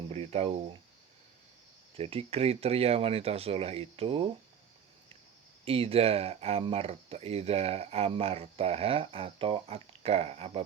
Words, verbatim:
memberitahu. Jadi kriteria wanita soleh itu Ida amarta, ida amartaha atau atka, apa